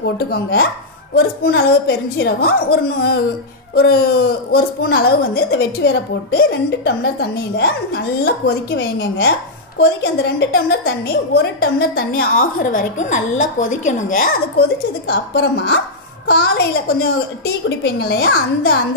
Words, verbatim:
போட்டுக்கோங்க. ஒரு ஸ்பூன் அளவு பெருஞ்சீரகம், ஒரு ஒரு ஒரு ஸ்பூன் அளவு வந்து இந்த வெற்றி வேரை போட்டு ரெண்டு டம்ளர் தண்ணியில் நல்லா கொதிக்க வைங்க. கொதிக்க அந்த ரெண்டு டம்ளர் தண்ணி ஒரு டம்ளர் தண்ணி ஆகிற வரைக்கும் நல்லா கொதிக்கணுங்க. அது கொதித்ததுக்கு அப்புறமா காலையில் கொஞ்சம் டீ குடிப்பீங்க இல்லையா, அந்த அந்த